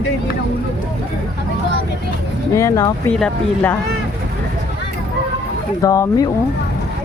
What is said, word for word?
Ayan o, pila-pila. Dami o.